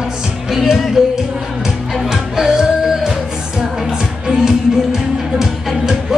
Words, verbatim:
Speeding, and my blood starts bleeding, and the